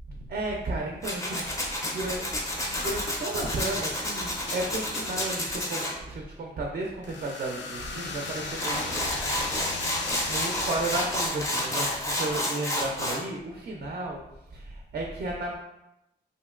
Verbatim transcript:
É, cara, então, assim, durante, durante toda a trama, é continuar ali, se eu te contar desde a contextualidade do filme, vai parecer meio fora da curva, assim, né? Se eu ia entrar por aí, o final é que a